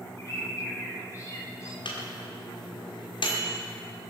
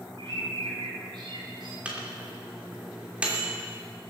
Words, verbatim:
(no speech)